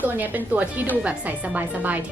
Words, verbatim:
ตัวนี้เป็นตัวที่ดูแบบใส่สบายๆ